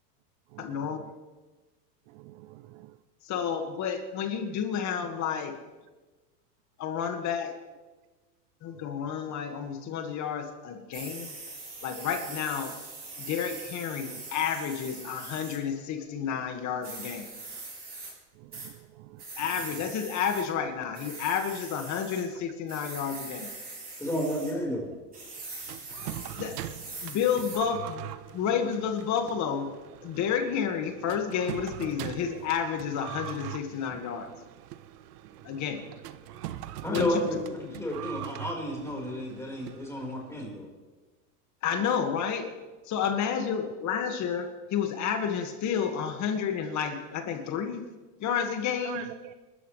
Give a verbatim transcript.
No. So, but when you do have like a running back who can run like almost two hundred yards a game, like right now, Derrick Henry averages one hundred sixty-nine yards a game. Average. That's his average right now. He averages one hundred sixty-nine yards a game. What's on that game Bills, Buff, Ravens versus Buffalo. Derrick Henry, first game of the season, his average is one hundred sixty-nine yards a game. I know. All these know that ain't, that ain't, it's only one game though. I know, right? So imagine last year he was averaging still one hundred and like I think three yards a game.